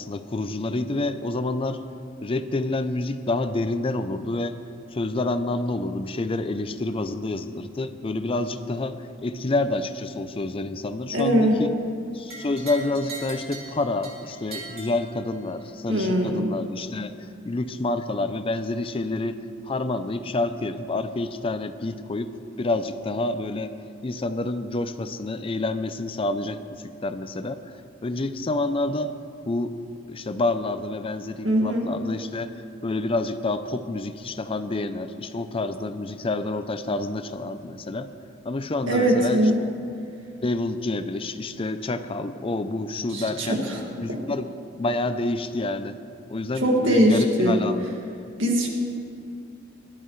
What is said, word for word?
aslında kurucularıydı ve o zamanlar rap denilen müzik daha derinden olurdu ve sözler anlamlı olurdu. Bir şeylere eleştiri bazında yazılırdı. Böyle birazcık daha etkilerdi açıkçası o sözler insanları. Şu andaki sözler birazcık daha işte para, işte güzel kadınlar, sarışın hmm. kadınlar, işte lüks markalar ve benzeri şeyleri harmanlayıp şarkı yapıp arkaya iki tane beat koyup birazcık daha böyle insanların coşmasını, eğlenmesini sağlayacak müzikler mesela. Önceki zamanlarda bu işte barlarda ve benzeri klaplarda işte böyle birazcık daha pop müzik, işte Hande Yener, işte o tarzda müzik Serdar Ortaç tarzında çalardı mesela. Ama şu anda evet. mesela işte Devil Cebriş, işte Çakal, o bu şu derken müzikler bayağı değişti yani. O yüzden çok değişti. Biz